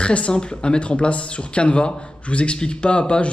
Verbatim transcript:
très simple à mettre en place sur Canva. Je vous explique pas à pas